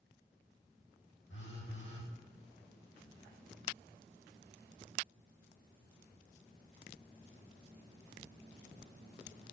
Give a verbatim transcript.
(no speech)